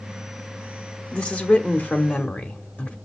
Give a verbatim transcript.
This is written from memory.